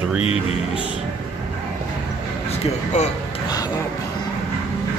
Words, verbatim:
Threes. Let's go up, up.